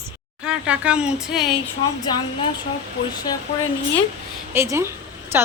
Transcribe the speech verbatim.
টাকা মুছে এই সব জানলা সব পরিষ্কার করে নিয়ে এই যে